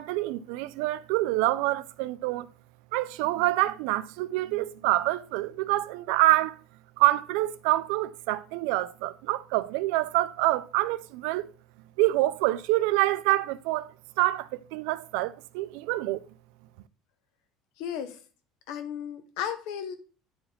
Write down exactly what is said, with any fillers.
gently encourage her to love her skin tone and show her that natural beauty is powerful because in the end, confidence comes from accepting yourself, not covering yourself up, and it's will be hopeful she realized that before it start affecting her self-esteem even more. Yes, and I feel